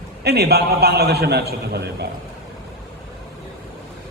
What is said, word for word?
এই বাংলাদেশে ম্যাচ হতে পারে।